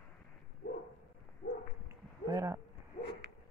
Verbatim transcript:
Fuera.